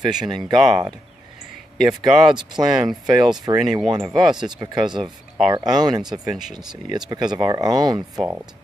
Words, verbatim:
sufficient in God. If God's plan fails for any one of us, it's because of our own insufficiency. It's because of our own fault.